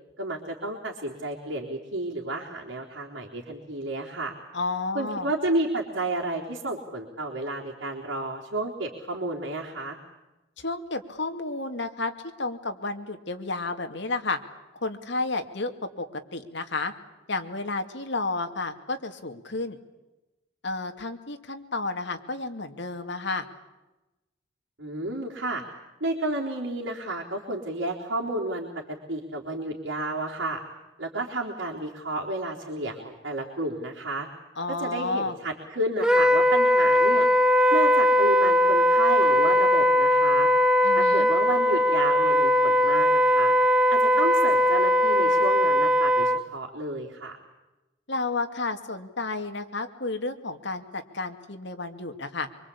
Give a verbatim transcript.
ก็มักจะต้องตัดสินใจเปลี่ยนวิธีหรือว่าหาแนวทางใหม่ในทันทีเลยอะค่ะอ๋อ คุณคิดว่าจะมีปัจจัยอะไรที่ส่งผลต่อเวลาในการรอช่วงเก็บข้อมูลไหมอะคะช่วงเก็บข้อมูลนะคะที่ตรงกับวันหยุดยาวๆแบบนี้แหละค่ะคนไข้อะเยอะกว่าปกตินะคะอย่างเวลาที่รออะค่ะก็จะสูงขึ้นเอ่อทั้งที่ขั้นตอนนะคะก็ยังเหมือนเดิมอะค่ะ อืมค่ะในกรณีนี้นะคะก็ควรจะแยกข้อมูลวันปกติกับวันหยุดยาวอะค่ะแล้วก็ทำการวิเคราะห์เวลาเฉลี่ยของแต่ละกลุ่มนะคะอ๋อก็จะได้เห็นชัดขึ้นนะคะว่าปัญหาเนี่ยมาจากปริมาณคนไข้หรือว่าระบบนะคะถ้าอือฮึเกิดว่าวันหยุดยาวเนี่ยมีผลมากนะคะอาจจะต้องเสริมเจ้าหน้าที่ในช่วงนั้นนะคะโดยเฉพาะเลยค่ะ เราอะค่ะสนใจนะคะคุยเรื่องของการจัดการทีมในวันหยุดอะค่ะ